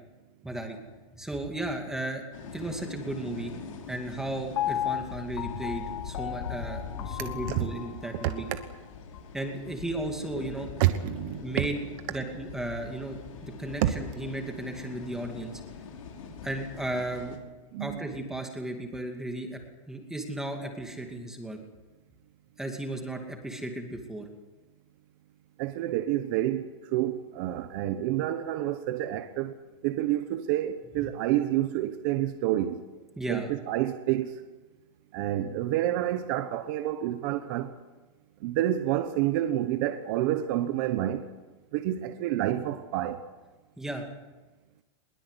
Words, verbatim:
Madari. So yeah, uh, it was such a good movie, and how Irfan Khan really played so much, uh, so beautiful in that movie. And he also, you know, made that, uh, you know, the connection. He made the connection with the audience, and uh, after he passed away, people really ap- is now appreciating his work as he was not appreciated before. Actually, that is very true. Uh, and Imran Khan was such an actor. People used to say his eyes used to explain his stories. Like Yeah, his eyes speaks. And whenever I start talking about Irfan Khan, there is one single movie that always come to my mind, which is actually Life of Pi. yeah,